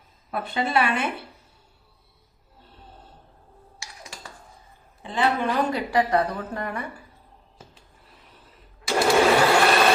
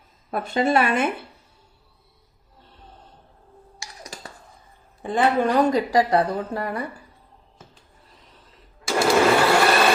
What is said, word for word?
ഓപ്ഷനിലാണ്. എല്ലാ ഗുണവും കിട്ടട്ടെ, അതുകൊണ്ടാണ്.